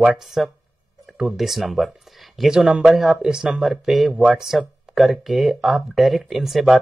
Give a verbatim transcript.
WhatsApp to this number. ये जो number है आप इस नंबर पे व्हाट्सएप करके आप डायरेक्ट इनसे बात